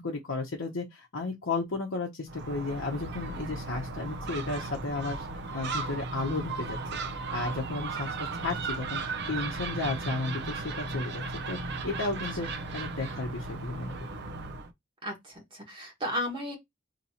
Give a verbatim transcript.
করি করার সেটা হচ্ছে আমি কল্পনা করার চেষ্টা করি যে আমি যখন এই যে শ্বাসটা নিচ্ছি এটার সাথে আমার আ ভিতরে আলো ঢুকে যাচ্ছে। আর যখন আমি শ্বাসটা ছাড়ছি তখন টেনশন যা আছে আমার ভিতরে সেটা চলে যাচ্ছে। তো এটাও কিন্তু আমি দেখার বিষয়। আচ্ছা, আচ্ছা। তো আমার